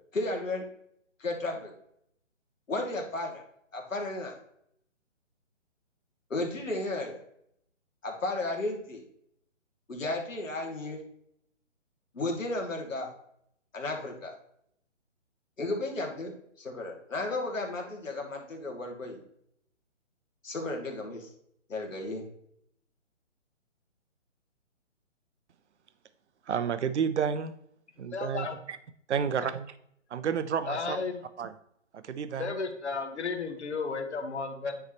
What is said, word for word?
K and then get traffic. What is a partner? A partner. We didn't hear a partner, which I think I knew within America and Africa. In the Benjamin, Soccer. Now go back at Matic, I might take a one way. Soccer take a miss. I'm a kitty dang. Tangara. I'm going to drop myself. I can eat that. David, uh, greeting to you. Welcome on.